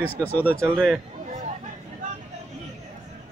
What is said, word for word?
इसका सौदा चल रहा है।